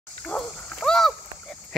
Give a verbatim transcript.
Oh!